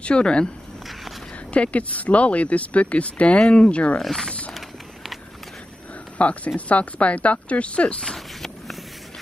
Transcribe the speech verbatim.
Children, take it slowly. This book is dangerous. Fox in Socks by Doctor Seuss.